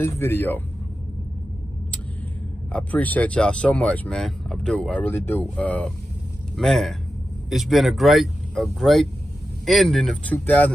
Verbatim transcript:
this video. I appreciate y'all so much, man. I do. I really do. Uh, man, it's been a great, a great ending of two thousand